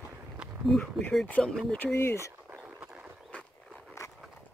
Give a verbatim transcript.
Ooh, we heard something in the trees.